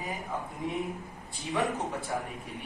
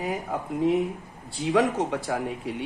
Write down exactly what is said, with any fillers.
अपने जीवन को बचाने के लिए